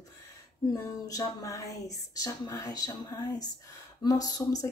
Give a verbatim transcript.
Não, jamais, jamais, jamais. Nós somos